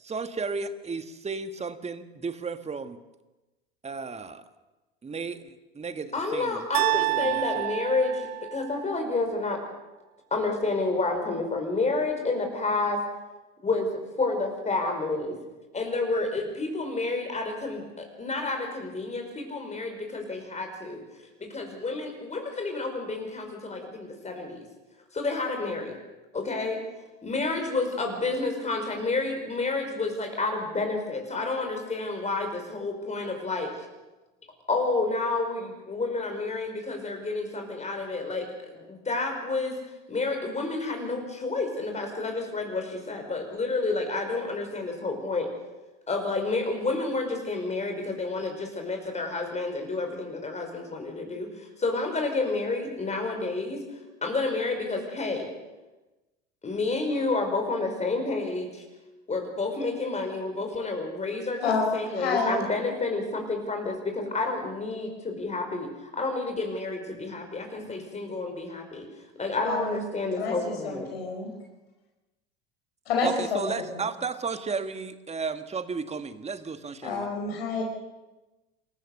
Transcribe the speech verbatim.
Son Sherry is saying something different from uh, ne- negative. I'm, not, I'm just saying that marriage, because I feel like you guys are not understanding where I'm coming from. Marriage in the past was for the families. And there were people married out of, con- not out of convenience, people married because they had to. Because women women couldn't even open bank accounts until like, I think the seventies. So they had to marry, okay? Marriage was a business contract. Marriage, marriage was like out of benefit. So I don't understand why this whole point of like, oh, now we, women are marrying because they're getting something out of it. Like, that was, marriage, women had no choice in the past, because I just read what she said. But literally, like, I don't understand this whole point of like, mar- women weren't just getting married because they wanted to just submit to their husbands and do everything that their husbands wanted to do. So if I'm going to get married nowadays, I'm going to marry because, hey, me and you are both on the same page. We're both making money. We both want to raise our kids the same way. I'm benefiting something from this because I don't need to be happy. I don't need to get married to be happy. I can stay single and be happy. Like, I don't um, understand this whole thing. Can I okay, say so let's, after Son Sherry, um, Chubby will come in. Let's go, Son Sherry. Um, hi.